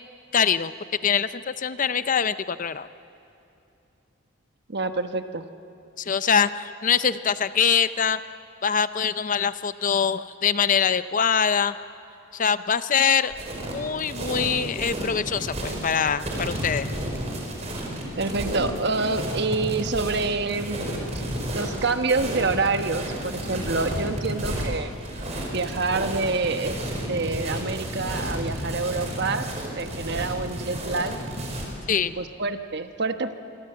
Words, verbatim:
cálido, porque tiene la sensación térmica de veinticuatro grados. Ya, perfecto. Sí, o sea, no necesitas saqueta, vas a poder tomar la foto de manera adecuada. O sea, va a ser muy, muy eh, provechosa pues para, para ustedes. Perfecto. Um, y sobre los cambios de horarios, por ejemplo, yo entiendo que viajar de, de América a viajar a Europa te genera un jet lag, sí, pues fuerte, fuerte